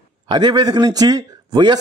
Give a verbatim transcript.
అదే వేదిక నుంచి వైఎస్